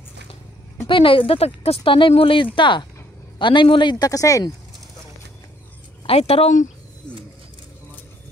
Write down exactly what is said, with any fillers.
Pwede na kasta na mulay ta. Anay mulay ta kasen. Ay tarong.